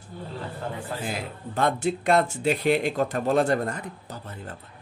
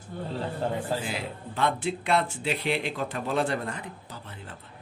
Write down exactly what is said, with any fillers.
বাহ্যিক কাজ দেখে এই কথা বলা যাবে না। আরে বাবা রে বাবা,